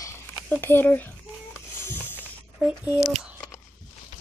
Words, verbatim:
Up hitter. Great deal.